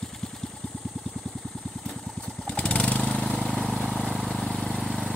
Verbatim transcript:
(no speech)